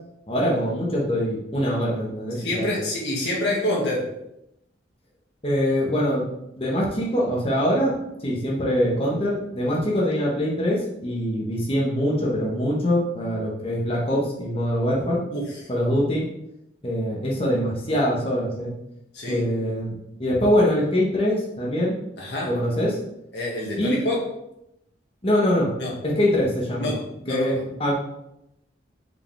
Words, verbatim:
Ahora como mucho estoy una hora, ¿entendés? Y ya. Siempre, sí, y siempre en Counter. Eh, bueno, de más chico, o sea, ahora sí, siempre Counter. De más chico tenía Play tres y vicié mucho, pero mucho a lo que es Black Ops y Modern Warfare, Uf, Call of Duty. Eh, eso demasiadas horas, ¿eh? sí. Eh, y después, bueno, el Skate tres también, ¿lo Ajá. conoces? Eh, ¿El de Tony Y, Hawk? no, no, no, No, Skate tres se llama, no, no, que no. ah,